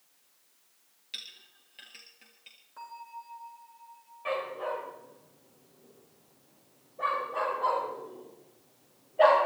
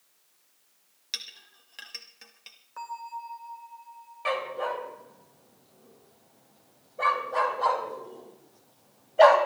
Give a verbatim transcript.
(no speech)